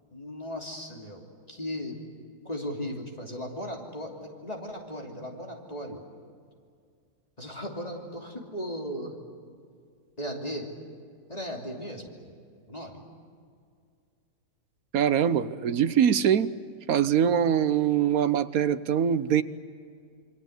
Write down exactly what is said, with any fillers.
Nossa, meu, que coisa horrível de fazer. Laboratório, laboratório ainda, laboratório. Mas o laboratório por E A D, era E A D mesmo o nome? Caramba, é difícil, hein? Fazer uma, uma matéria tão densa